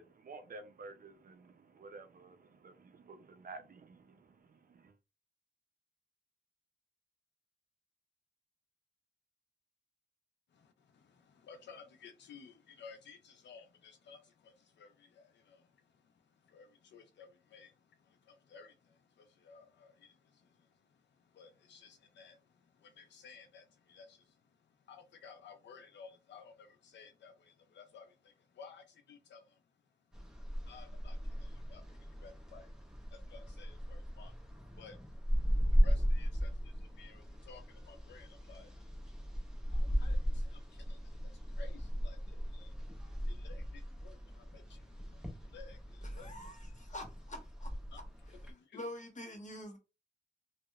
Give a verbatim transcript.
If you want them burgers and whatever stuff you're supposed to not be eating. I try not to get too, you know, to each his own, but there's consequences for every, you know, for every choice that we make when it comes to everything, especially our, our eating decisions. But it's just in that, when they're saying that to me, that's just, I don't think I, I word it all the time. I don't ever say it that way, though, but that's what I be thinking. Well, I actually do tell them, nah, I'm not kidding you, I'm going to get back to life. That's what I say as far as mine. But the rest of the ancestors of being able to talking to my brain, I'm like, I didn't say I'm killing it. That's crazy. Like, your leg didn't work when I met you. Your leg didn't work. No, he didn't use